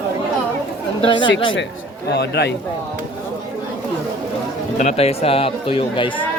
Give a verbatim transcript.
Dry na, six, dry. Oh, dry. Ito na tayo sa tuyo, guys.